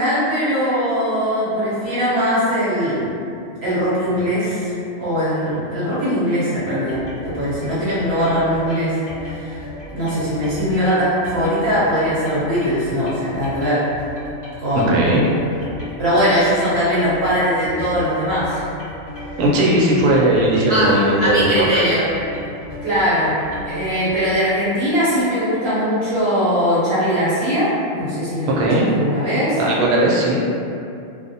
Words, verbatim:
pero prefiero más el, el rock inglés o el, el rock en inglés en realidad. Te puedo decir, no quiero no hablar inglés. No sé, si me decís mi banda favorita, podría ser los Beatles, no, o sea, nada que ver. Con... Ok. Pero bueno, ellos son también los padres de todos los demás. Sí, sí fue la edición. Ah, a mi criterio. Claro, eh, pero de Argentina sí me gusta mucho Charly García. No sé si lo okay. escuchaste alguna vez. ¿Alguna vez? Sí.